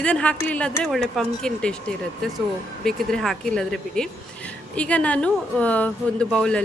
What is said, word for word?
ಇದನ್ನು ಹಾಕಲಿಲ್ಲ ಆದರೆ ಒಳ್ಳೆ ಪಂಪ್ಕಿನ್ ಟೇಸ್ಟ್ ಇರುತ್ತೆ. ಸೊ ಬೇಕಿದ್ರೆ ಹಾಕಿಲ್ಲದ್ರೆ ಬಿಡಿ. ಈಗ ನಾನು ಒಂದು ಬೌಲಲ್ಲಿ